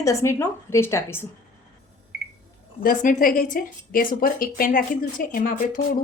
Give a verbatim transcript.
દસ મિનિટનો રેસ્ટ આપીશું. દસ મિનિટ થઈ ગઈ છે. ગેસ ઉપર એક પેન રાખી દીધું છે. એમાં આપણે થોડું